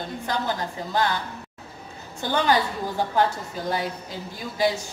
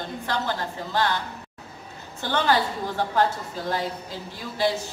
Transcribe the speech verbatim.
Someone asema, so long as he was a part of your life and you guys